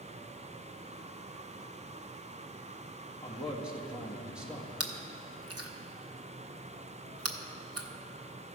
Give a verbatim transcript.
Onwards, the time to stop.